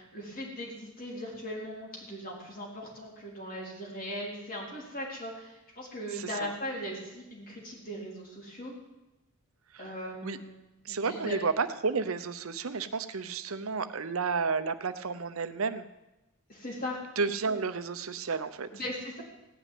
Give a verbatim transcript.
le fait d'exister virtuellement qui devient plus important que dans la vie réelle. C'est un peu ça, tu vois? Je pense que C'est derrière ça. ça, il y a aussi une critique des réseaux sociaux. Oui, Hem, c'est vrai qu'on les voit pas vis-à-vis trop les réseaux sociaux, mais je pense que justement la la plateforme en elle-même c'est ça. devient le réseau social, en fait. Beh, c'est ça.